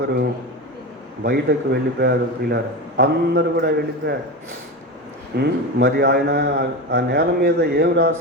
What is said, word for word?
బయటకు వెళ్ళిపోయారు పిల్లలు, అందరూ కూడా వెళ్ళిపోయారు. మరి ఆయన ఆ నేల మీద ఏం రాసి